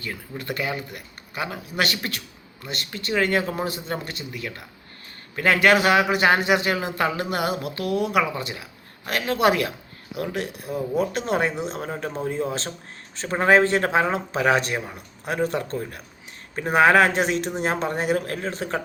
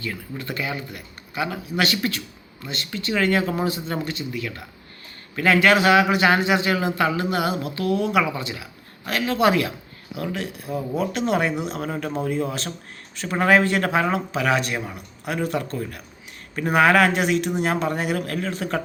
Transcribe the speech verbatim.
ാണ് ഇവിടുത്തെ കേരളത്തിലെ. കാരണം നശിപ്പിച്ചു നശിപ്പിച്ചു കഴിഞ്ഞാൽ കമ്മ്യൂണിസത്തിൽ നമുക്ക് ചിന്തിക്കേണ്ട. പിന്നെ അഞ്ചാറ് സഹാക്കൾ ചാനൽ ചർച്ചകളിൽ നിന്ന് തള്ളുന്നത് അത് മൊത്തവും കള്ളപ്പറച്ചിലാണ്, അതെല്ലാവർക്കും അറിയാം. അതുകൊണ്ട് വോട്ടെന്ന് പറയുന്നത് അവനവൻ്റെ മൗലികാവകാശം. പക്ഷേ പിണറായി വിജയൻ്റെ ഭരണം പരാജയമാണ്, അതിനൊരു തർക്കവുമില്ല. പിന്നെ നാലോ അഞ്ചോ സീറ്റിൽ നിന്ന് ഞാൻ പറഞ്ഞെങ്കിലും എല്ലായിടത്തും